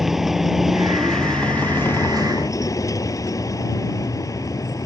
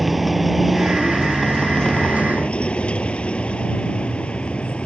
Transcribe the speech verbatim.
(no speech)